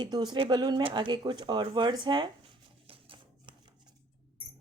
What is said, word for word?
दूसरे बलून में आगे कुछ और वर्ड्स हैं।